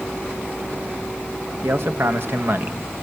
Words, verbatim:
He also promised him money.